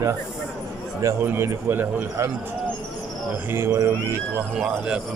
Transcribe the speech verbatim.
له الملك وله الحمد يحيي ويميت وهو على كل